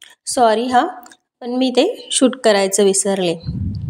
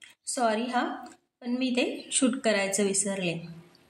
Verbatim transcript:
Sorry हा, पण मी ते शूट करायचं विसरले.